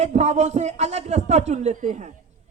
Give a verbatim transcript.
भावों से अलग रास्ता चुन लेते हैं।